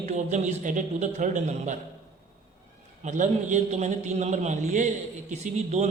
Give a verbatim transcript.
two of them is added to the third number, मतलब ये तो मैंने तीन नंबर मान लिए, किसी भी दो